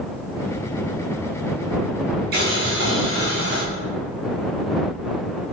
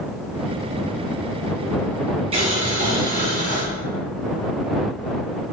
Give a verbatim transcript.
(no speech)